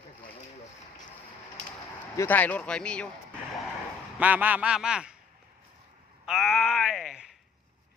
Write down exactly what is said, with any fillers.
อยู่ท้ายรถข่อยมีอยู่มามามามาไอ้